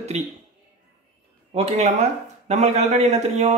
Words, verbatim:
three. ஓகேங்களாமா? நம்மளுக்கு already என்ன தெரியும்?